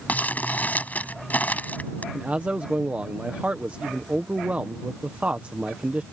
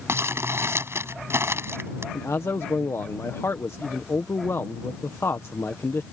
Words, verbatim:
And as I was going along, my heart was even overwhelmed with the thoughts of my condition.